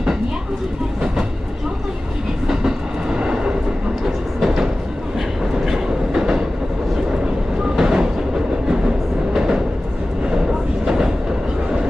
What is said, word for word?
(no speech)